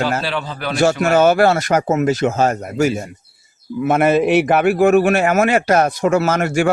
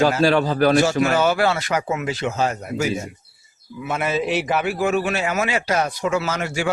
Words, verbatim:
যত্নের অভাবে অনেক যত্নের অভাবে অনেক সময় কম বেশি হয়ে যায়, বুঝলেন। মানে এই গাভী গরুগুলো এমনই একটা ছোট মানুষ যেভাবে